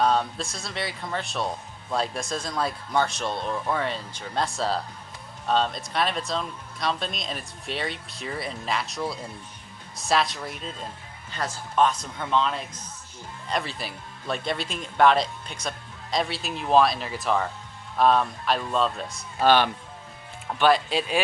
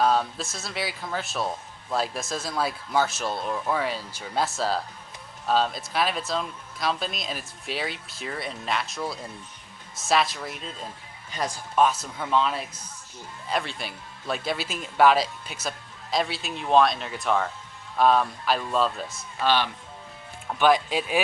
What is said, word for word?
Um, this isn't very commercial. Like, this isn't like Marshall or Orange or Mesa. Um, it's kind of its own company, and it's very pure and natural and saturated and has awesome harmonics, everything. Like, everything about it picks up everything you want in your guitar. Um, I love this. Um, but it is